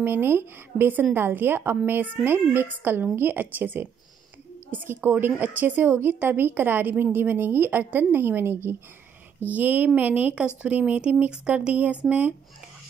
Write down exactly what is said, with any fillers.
मैंने बेसन डाल दिया। अब मैं इसमें मिक्स कर लूँगी अच्छे से। इसकी कोटिंग अच्छे से होगी तभी करारी भिंडी बनेगी, अर्थन नहीं बनेगी। ये मैंने कस्तूरी मेथी मिक्स कर दी है इसमें,